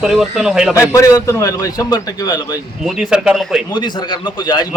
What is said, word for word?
परिवर्तन व्हायला पाहिजे परिवर्तन व्हायला पाहिजे शंभर टक्के व्हायला पाहिजे. मोदी सरकार नकोय मोदी सरकार नको आज